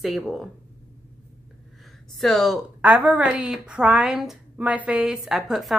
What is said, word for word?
stable. So I've already primed my face. I put